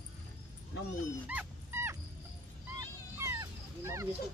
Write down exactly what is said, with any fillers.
nó mùi. Mong như